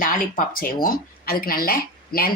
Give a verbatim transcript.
Lollipop செய்வோம். அதுக்கு நல்ல